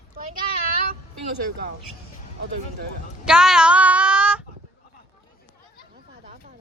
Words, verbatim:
喂，加油！邊個需要教？我對面隊嘅。加油啊！